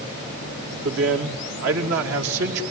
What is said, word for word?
But then I did not have cinch